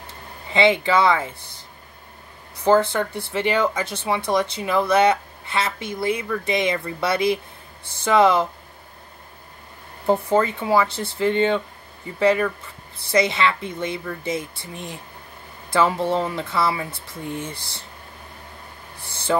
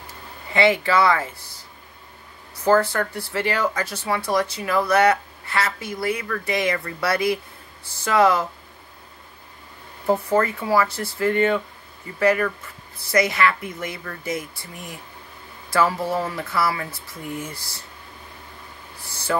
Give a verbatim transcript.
Hey guys, before I start this video, I just want to let you know that Happy Labor Day, everybody. So, before you can watch this video, you better say Happy Labor Day to me down below in the comments, please. So